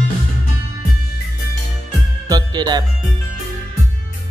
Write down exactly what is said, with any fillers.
cực kỳ đẹp.